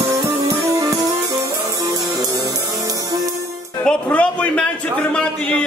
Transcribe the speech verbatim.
Попробуй менше тримати її.